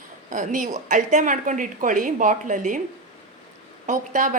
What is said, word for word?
ನೀವು ಅಳತೆ ಮಾಡ್ಕೊಂಡು ಇಟ್ಕೊಳ್ಳಿ ಬಾಟ್ಲಲ್ಲಿ. ಹೋಗ್ತಾ